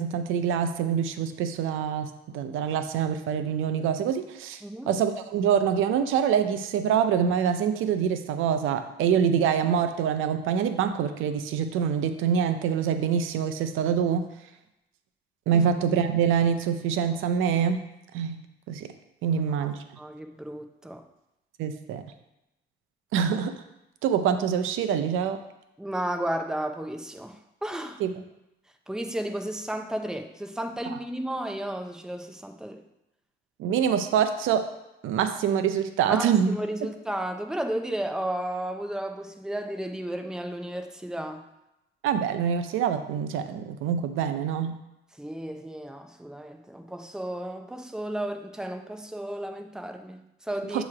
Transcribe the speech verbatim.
di classe, quindi uscivo spesso da, da- dalla classe no, per fare riunioni, cose così. Mhm. Ho saputo che un giorno che io non c'ero, lei disse proprio che mi aveva sentito dire sta cosa e io litigai a morte con la mia compagna di banco perché le dissi, cioè tu non hai detto niente, che lo sai benissimo che sei stata tu, mi hai fatto prendere la insufficienza a me? Eh, così, quindi immagino. No, che brutto. Sì, sì. Tu con quanto sei uscita al liceo? Ma guarda, pochissimo. Tipo. Pochissimo, tipo sessantatré. sessanta è il Ah. minimo e io sono uscita a sessantatré. Minimo sforzo, massimo risultato. Massimo risultato. Però devo dire, ho avuto la possibilità di redivermi all'università. Vabbè, l'università va cioè, comunque bene, no? Sì, sì, no, assolutamente. Non posso, non posso, laur- cioè, non posso lamentarmi. Stavo di